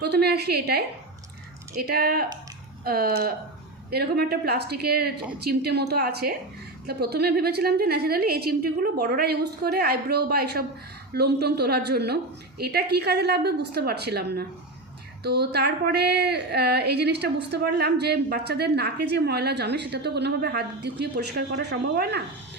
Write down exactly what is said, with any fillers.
প্রথমে আসি এটাই, এটা এরকম একটা প্লাস্টিকের চিমটে মতো আছে। তো প্রথমে ভেবেছিলাম যে ন্যাচারালি এই চিমটিগুলো বড়রা ইউজ করে আইব্রো বা এসব লোম টোম তোলার জন্য, এটা কী কাজে লাগবে বুঝতে পারছিলাম না। তো তারপরে এই জিনিসটা বুঝতে পারলাম যে বাচ্চাদের নাকে যে ময়লা জমে সেটা তো কোনোভাবে হাত দিয়ে পরিষ্কার করা সম্ভব হয় না,